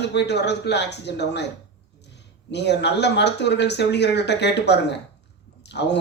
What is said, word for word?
போயிட்டு வர்றதுக்குள்ளே oxygen down ஆயிடும். நீங்கள் நல்ல மருத்துவர்கள் செவிலியர்கள்ட்ட கேட்டு பாருங்கள், அவங்க